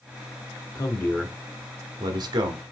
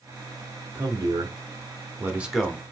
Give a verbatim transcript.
Come, dear, let us go.